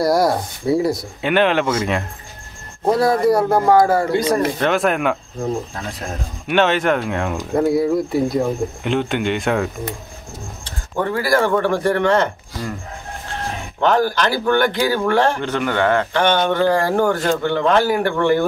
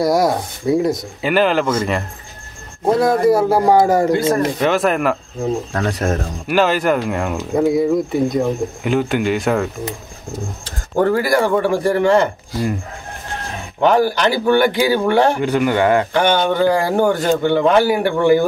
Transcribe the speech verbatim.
வெங்கடேஷ். என்ன வேலை பார்க்குறீங்க? விவசாயம் தான். என்ன வயசாகுங்க உங்களுக்கு? எனக்கு எழுபத்தஞ்சு ஆகுது. எழுபத்தஞ்சு வயசாகுது. ஒரு வீட்டுக்கு அதை போட்டோம் தெரியுமா? ம் வால் அணி புள்ள கீரி புள்ள இவர் சொன்னதா? ஒரு இன்னொரு பிள்ளை வால் நீண்ட பிள்ளை.